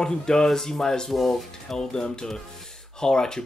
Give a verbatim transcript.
who does, you might as well tell them to holler at your